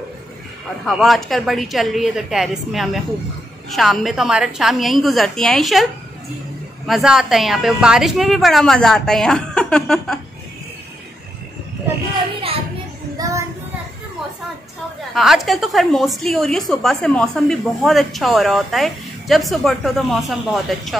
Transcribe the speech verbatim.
और हवा आजकल बड़ी चल रही है तो टेरेस में हमें खूब, शाम में तो हमारा शाम यहीं गुजरती है ईशल, मज़ा आता है यहाँ पे, बारिश में भी बड़ा मज़ा आता है यहाँ। कभी कभी रात में बूंदाबांदी हो जाती है, मौसम अच्छा हो जाता है। हाँ, आजकल तो खैर मोस्टली हो रही है, सुबह से मौसम भी बहुत अच्छा हो रहा होता है, जब सुबह उठो तो मौसम बहुत अच्छा